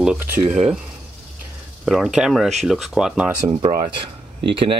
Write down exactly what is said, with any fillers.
look to her, but on camera she looks quite nice and bright. You can